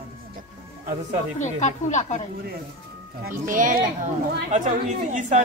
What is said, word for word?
अच्छा सर ये पूरे काठूला करे बेल अच्छा ई